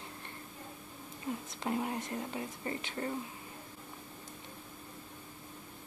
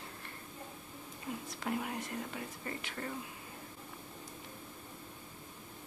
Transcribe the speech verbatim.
It's funny when I say that, but it's very true.